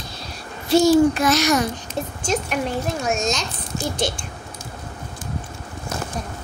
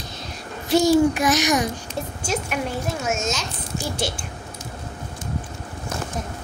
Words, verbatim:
finger. It's just amazing. Let's eat it.